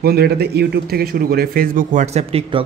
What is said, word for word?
বন্ধু এটাতে ইউটিউব থেকে শুরু করে ফেসবুক, হোয়াটসঅ্যাপ, টিকটক